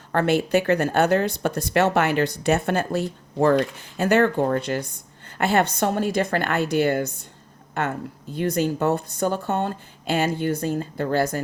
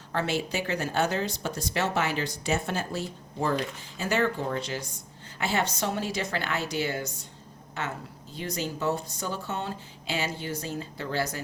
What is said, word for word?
are made thicker than others, but the Spellbinders definitely work, and they're gorgeous. I have so many different ideas um, using both silicone and using the resin